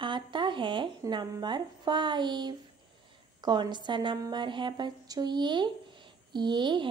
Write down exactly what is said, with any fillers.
आता है number five. कौन सा नंबर है बच्चों ये? ये है